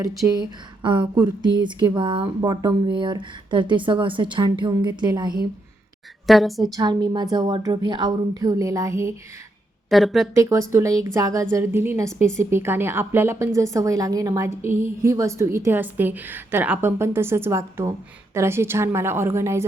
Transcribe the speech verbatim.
चे कुर्तीज किंवा bottom wear तर ते सगळं असं छान ठेवून घेतलेलं आहे. तर असं छान मी माझं वॉर्डरोब हे आवरून ठेवलेलं आहे. तर प्रत्येक वस्तूला एक जागा जर दिली ना स्पेसिफिक, आणि आपल्याला पण जर सवय लागली ना माझी ही वस्तू इथे असते तर आपण पण तसंच वागतो. तर असे छान मला ऑर्गनायझर